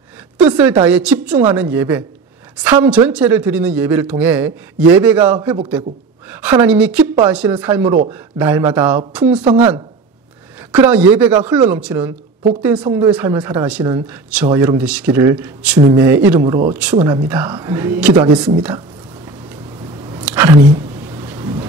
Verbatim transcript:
뜻을 다해 집중하는 예배, 삶 전체를 드리는 예배를 통해 예배가 회복되고 하나님이 기뻐하시는 삶으로 날마다 풍성한 그러한 예배가 흘러넘치는 복된 성도의 삶을 살아가시는 저와 여러분 되시기를 주님의 이름으로 축원합니다. 기도하겠습니다. 하나님,